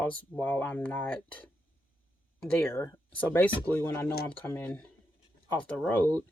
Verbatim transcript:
house while I'm not there. So basically when I know I'm coming off the road,